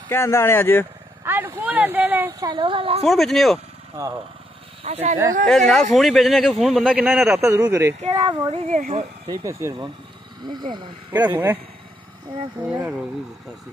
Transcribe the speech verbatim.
कहंदा ने अज आज फोन लेंदे ने चलो भला फोन बेचने हो आहो अच्छा ए जनाब फोन ही बेचने के फोन बंदा कितना ने राता जरूर करे केड़ा मोरी दे सही पे शेर फोन नहीं देना केड़ा फोन है मेरा फोन है रोजी देता सी